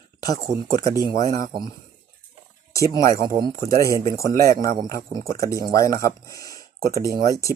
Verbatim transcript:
ถ้าคุณกดกระดิ่งไว้นะครับผมคลิปใหม่ของผมคุณจะได้เห็นเป็นคนแรกนะผมถ้าคุณกดกระดิ่งไว้นะครับกดกระดิ่งไว้คลิป